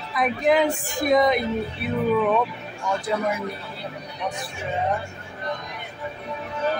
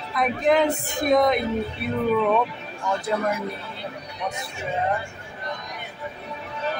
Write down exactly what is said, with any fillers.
I guess here in Europe or Germany, Austria,